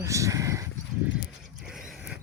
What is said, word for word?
Тож,